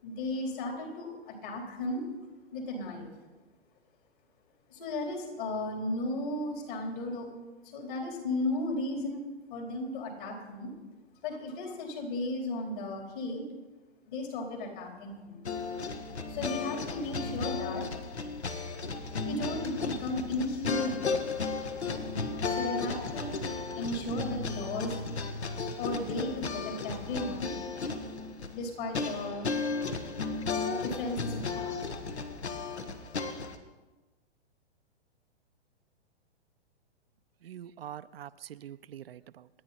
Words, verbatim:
They started to attack him with a knife. So there is uh, no standard, of, so there is no reason for them to attack him. But it is such a base on the hate, they started attacking him. So we have to make sure that we don't become inhuman. So we have to ensure that laws are there to protect everyone, despite the differences we have. You are absolutely right about.